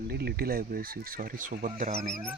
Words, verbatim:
little highway seats వారి సుభద్ర అనేది